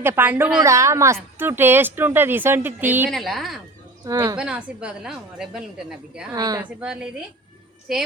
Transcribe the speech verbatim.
అయితే పండు కూడా మస్తు టేస్ట్ ఉంటది. ఇసంటి తీ రెబ్బన్ ఆసిఫాబాద్ లో రెబ్బన్ ఉంటుంది నా బిడ్డ. ఆసిఫాబాద్ ఇది